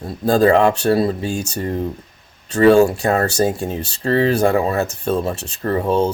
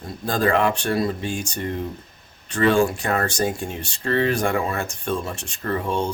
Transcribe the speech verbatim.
Another option would be to drill and countersink and use screws. I don't want to have to fill a bunch of screw holes